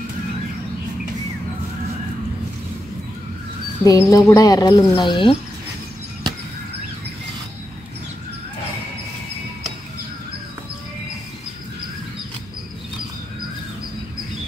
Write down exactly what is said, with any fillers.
దీనిలో కూడా ఎర్రలు ఉన్నాయి.